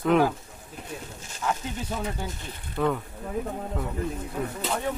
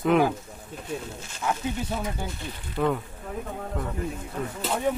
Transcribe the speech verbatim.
RTP टैंकी